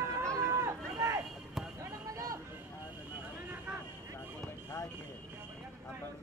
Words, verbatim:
बैठा के